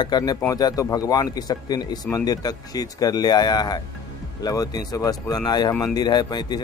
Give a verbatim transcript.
करने पहुंचा तो भगवान की शक्ति ने इस मंदिर तक खींच कर ले आया है। लगभग तीन सौ वर्ष पुराना यह मंदिर है। पैंतीस